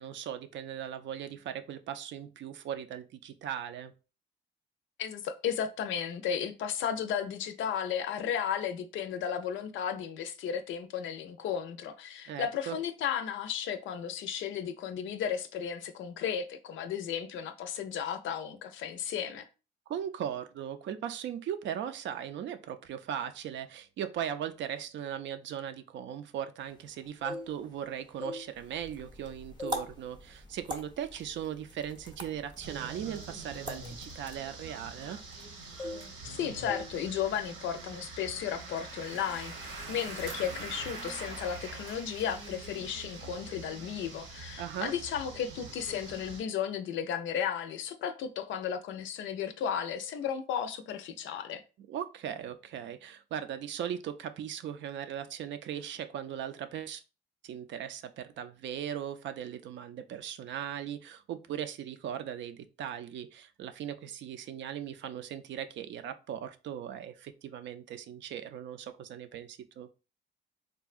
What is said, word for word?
Non so, dipende dalla voglia di fare quel passo in più fuori dal digitale. Esa esattamente, il passaggio dal digitale al reale dipende dalla volontà di investire tempo nell'incontro. La Ecco. profondità nasce quando si sceglie di condividere esperienze concrete, come ad esempio una passeggiata o un caffè insieme. Concordo, quel passo in più però, sai, non è proprio facile. Io poi a volte resto nella mia zona di comfort, anche se di fatto vorrei conoscere meglio chi ho intorno. Secondo te ci sono differenze generazionali nel passare dal digitale al reale? Sì, certo, i giovani portano spesso i rapporti online, mentre chi è cresciuto senza la tecnologia preferisce incontri dal vivo. Ma Ah. diciamo che tutti sentono il bisogno di legami reali, soprattutto quando la connessione virtuale sembra un po' superficiale. Okay, okay. Guarda, di solito capisco che una relazione cresce quando l'altra pers si interessa per davvero, fa delle domande personali, oppure si ricorda dei dettagli. Alla fine questi segnali mi fanno sentire che il rapporto è effettivamente sincero, non so cosa ne pensi tu.